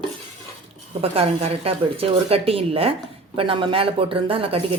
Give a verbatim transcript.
இப்போ காரம் கரெக்டாக போயிடுச்சு, ஒரு கட்டியும் இல்லை. இப்போ நம்ம மேலே போட்டிருந்தா நல்லா கட்டி கட்டி